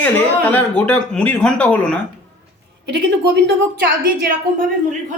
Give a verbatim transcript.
গেলে তাহলে আর গোটা মুড়ির ঘন্ট হলো না। এটা কিন্তু গোবিন্দভোগ চাল দিয়ে যেরকম ভাবে মুড়ির ঘন্ট